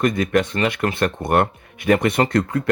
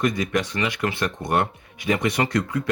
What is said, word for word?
cause des personnages comme Sakura, j'ai l'impression que plus